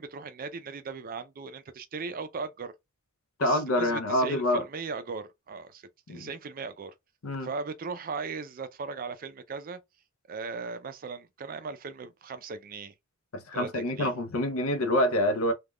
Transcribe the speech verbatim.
بتروح النادي، النادي ده بيبقى عنده ان انت تشتري او تأجر، تأجر يعني اه تسعين في المية ايجار، اه تسعين في المية ايجار. فبتروح عايز اتفرج على فيلم كذا، آه مثلا كان اعمل فيلم بخمسة جنيه، بس خمسة جنيه كانوا خمسمية جنيه، دلوقتي اقل